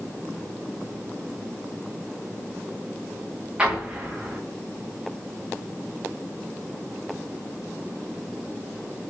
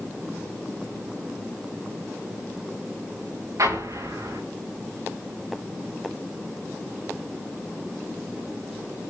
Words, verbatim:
(no speech)